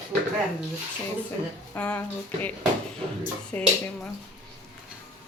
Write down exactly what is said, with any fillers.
சூப்பராக இருந்தது. சரி சரி. ஆ ஓகே சரிம்மா.